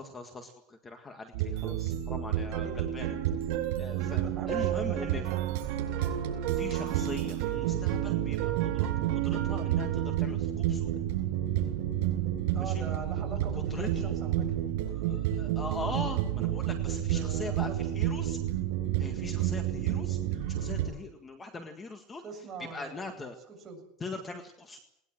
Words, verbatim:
خلاص خلاص فكك راح احرق عليك ايه خلاص حرام عليها غلبان. المهم ان في شخصيه في المستقبل بيبقى قدرات قدرتها انها تقدر تعمل ثقوب سوداء. ماشي قدرتها اه اه ما انا بقول لك بس في شخصيه بقى في الهيروز في شخصيه في الهيروز شخصيه الهيرو من واحده من الهيروز دول بيبقى انها تقدر تعمل ثقوب سوداء.